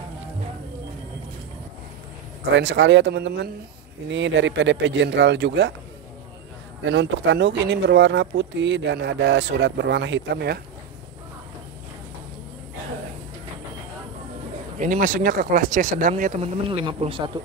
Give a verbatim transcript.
Keren sekali ya teman-teman. Ini dari P D P Jenderal juga. Dan untuk tanduk ini berwarna putih dan ada surat berwarna hitam ya. Ini masuknya ke kelas C sedang ya teman-teman, lima puluh satu.